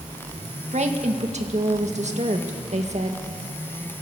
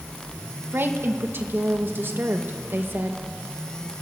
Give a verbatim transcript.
Frank in particular was disturbed, they said.